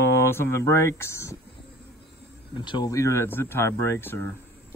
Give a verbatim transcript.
something breaks until either that zip tie breaks or